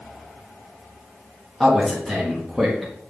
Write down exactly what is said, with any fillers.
I'll wait at ten, quick.